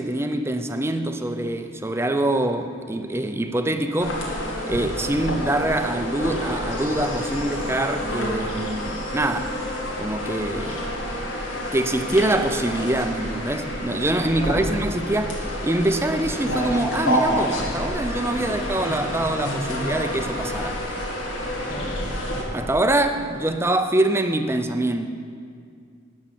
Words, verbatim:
tenía mi pensamiento sobre, sobre algo eh, hipotético, eh, sin dar a, a, a dudas o sin dejar eh, nada, como que, que existiera la posibilidad, ¿ves? Yo no, en mi cabeza no existía, y empecé a ver eso y fue como, ah, mira vos, hasta ahora yo no había dejado la, dado la posibilidad de que eso pasara. Hasta ahora yo estaba firme en mi pensamiento.